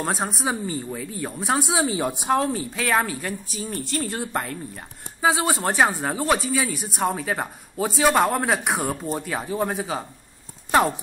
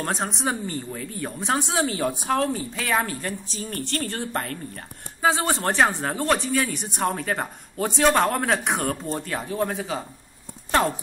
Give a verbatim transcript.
我们常吃的米为例哦，我们常吃的米有糙米、胚芽米跟精米，精米就是白米啦。那是为什么会这样子呢？如果今天你是糙米，代表我只有把外面的壳剥掉，就外面这个稻谷